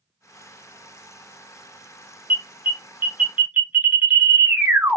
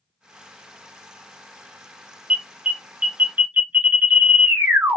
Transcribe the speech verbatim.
(no speech)